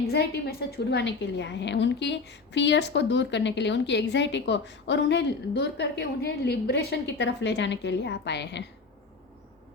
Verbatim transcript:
Anxiety में से छुड़वाने के लिए आए हैं, उनकी फियर्स को दूर करने के लिए, उनकी एंग्जाइटी को, और उन्हें दूर करके उन्हें लिबरेशन की तरफ ले जाने के लिए आप आए हैं।